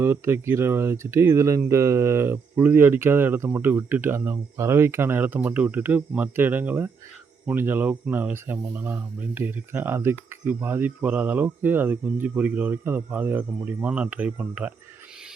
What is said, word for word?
சுவத்த கீரை வச்சுட்டு, இதில இந்த புழுதி அடிக்காத இடத்த மட்டும் விட்டுட்டு, அந்த பறவைக்கான இடத்த மட்டும் விட்டுட்டு, மற்ற இடங்கள முடிஞ்ச அளவுக்கு நான் விவசாயம் பண்ணலாம் அப்படின்ட்டு இருக்கேன். அதுக்கு பாதிப்பு வராத அளவுக்கு அது குஞ்சு பொரிக்கிற வரைக்கும் அதை பாதுகாக்க முடியுமான்னு நான் ட்ரை பண்ணுறேன்.